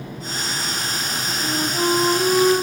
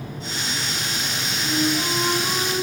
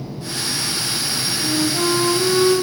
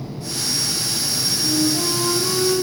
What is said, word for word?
(no speech)